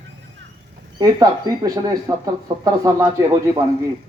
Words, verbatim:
ਇਹ ਧਰਤੀ ਪਿਛਲੇ ਸੱਤਰ ਸੱਤਰ ਸਾਲਾਂ 'ਚ ਇਹੋ ਜਿਹੀ ਬਣ ਗਈ